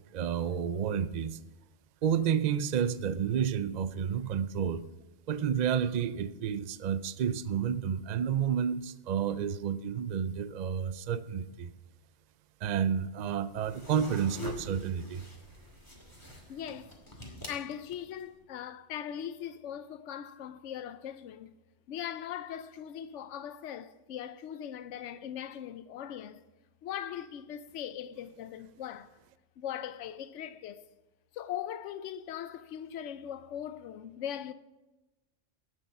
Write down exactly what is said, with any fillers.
uh, warranties. Overthinking sells the illusion of you know control, but in reality, it feels uh, it steals momentum, and the moment uh, is what you know build it, uh, certainty and uh, uh, the confidence, not certainty. Yes, and decision uh, paralysis also comes from fear of judgment. We are not just choosing for ourselves, we are choosing under an imaginary audience. What will people say if this doesn't work? What if I regret this? So, overthinking turns the future into a courtroom where you